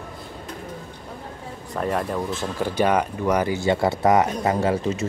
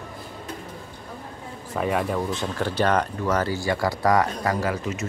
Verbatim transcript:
Saya ada urusan kerja dua hari di Jakarta, tanggal tujuh